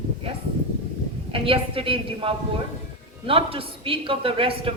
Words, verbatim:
Yes? And yesterday in Dimapur, not to speak of the rest of